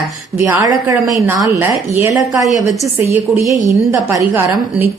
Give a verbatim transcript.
வியாழக்கிழமை நாள்ல ஏலக்காய வச்சு செய்யக்கூடிய இந்த பரிகாரம்